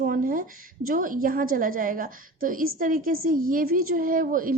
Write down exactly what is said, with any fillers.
Electron है जो यहाँ चला जाएगा। तो इस तरीके से ये भी जो है वो